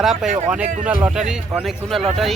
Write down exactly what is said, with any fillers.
খারাপ, অনেকগুলো লটারি অনেকগুলো লটারি